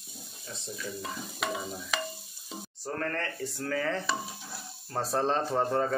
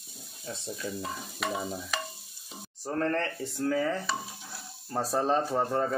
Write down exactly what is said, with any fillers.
ऐसा करना है, हिलाना है। सो मैंने इसमें मसाला थोड़ा थोड़ा कर